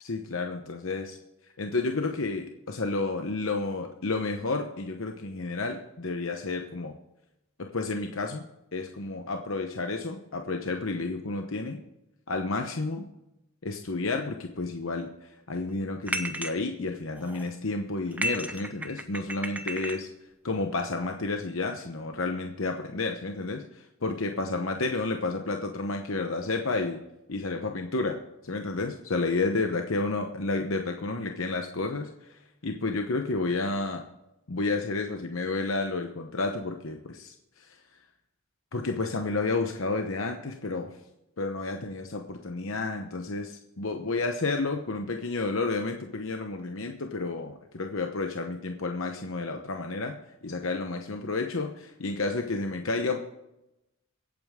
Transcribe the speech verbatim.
Sí, claro, entonces, entonces yo creo que, o sea, lo, lo, lo mejor, y yo creo que en general debería ser como, pues en mi caso, es como aprovechar eso, aprovechar el privilegio que uno tiene al máximo, estudiar, porque pues igual hay un dinero que se metió ahí y al final también es tiempo y dinero, ¿sí me entiendes? No solamente es como pasar materias y ya, sino realmente aprender, ¿sí me entiendes? Porque pasar materia no le pasa plata a otro man que de verdad sepa y, y sale para pintura, ¿sí me entendés? O sea, la idea es de verdad que a uno, la- de verdad que a uno le queden las cosas y pues yo creo que voy a, voy a hacer eso, así me duela lo del contrato porque pues, porque pues también lo había buscado desde antes, pero, pero no había tenido esta oportunidad, entonces vo- voy a hacerlo con un pequeño dolor, obviamente un pequeño remordimiento, pero creo que voy a aprovechar mi tiempo al máximo de la otra manera y sacarle lo máximo provecho y en caso de que se me caiga